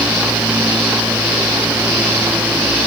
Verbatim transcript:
(no speech)